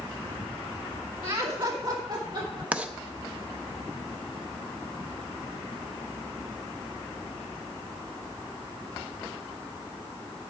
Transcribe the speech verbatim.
(no speech)